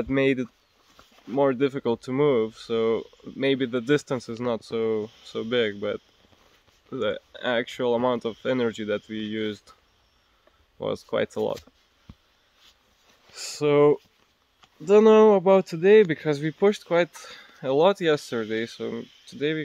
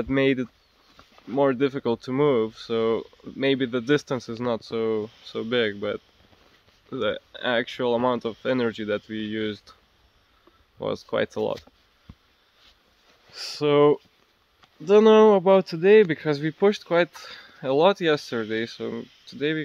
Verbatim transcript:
It made it more difficult to move, so maybe the distance is not so so big, but the actual amount of energy that we used was quite a lot. So don't know about today, because we pushed quite a lot yesterday, so today we